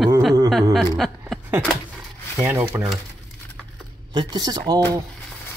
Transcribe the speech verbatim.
Ooh. Can opener. This is all